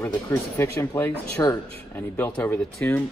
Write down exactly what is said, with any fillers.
Where the crucifixion place, church, and he built over the tomb.